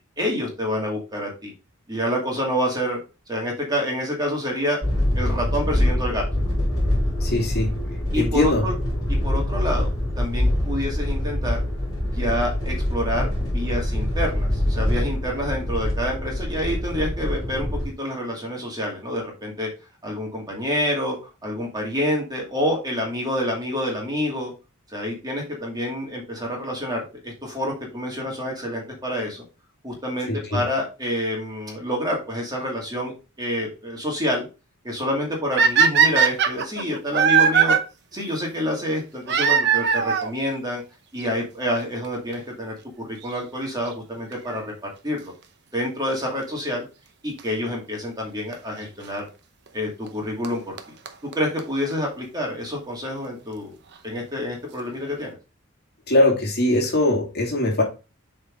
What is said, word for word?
ellos te van a buscar a ti. Y ya la cosa no va a ser, o sea, en este ca en ese caso sería el ratón persiguiendo al gato. Sí, sí, Y por entiendo. otro y por otro lado, también pudieses intentar ya explorar vías internas, o sea, vías internas dentro de cada empresa, y ahí tendrías que ve ver un poquito las relaciones sociales, ¿no? De repente algún compañero, algún pariente o el amigo del amigo del amigo. O sea, ahí tienes que también empezar a relacionarte. Estos foros que tú mencionas son excelentes para eso, justamente Sí, sí. para, em, lograr, pues, esa relación, eh, eh, social, que solamente por amiguismo, mira, este, sí, está el amigo mío, sí, yo sé que él hace esto, entonces, bueno, te te recomiendan, y ahí, eh, es donde tienes que tener tu currículum actualizado justamente para repartirlo dentro de esa red social y que ellos empiecen también a, a gestionar eh, tu currículum por ti. ¿Tú crees que pudieses aplicar esos consejos en tu, en este, en este problemita que tienes? Claro que sí, eso eso me falta